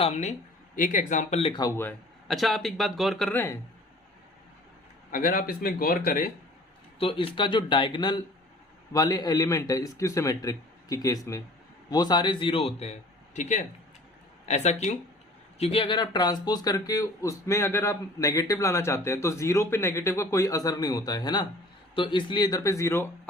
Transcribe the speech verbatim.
सामने एक एग्जाम्पल लिखा हुआ है। अच्छा, आप एक बात गौर कर रहे हैं, अगर आप इसमें गौर करें तो इसका जो डायगोनल वाले एलिमेंट है इसकी सिमेट्रिक की केस में वो सारे जीरो होते हैं। ठीक है, ऐसा क्यों? क्योंकि अगर आप ट्रांसपोज करके उसमें अगर आप नेगेटिव लाना चाहते हैं तो जीरो पे नेगेटिव का कोई असर नहीं होता है, है ना, तो इसलिए इधर पे जीरो